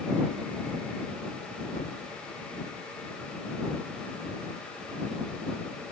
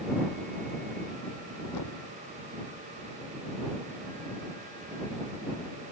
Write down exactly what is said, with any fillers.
(no speech)